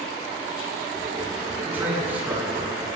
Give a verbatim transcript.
The train has started.